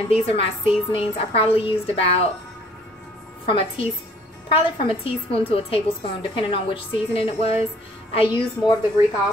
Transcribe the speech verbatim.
These are my seasonings. I probably used about from a teaspoon, probably from a teaspoon to a tablespoon, depending on which seasoning it was. I used more of the Greek